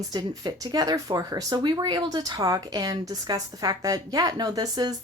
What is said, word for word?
didn't fit together for her. So we were able to talk and discuss the fact that, yeah, no, this is